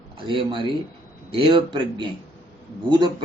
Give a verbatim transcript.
அதே மாதிரி தேவ பிரஜை பூத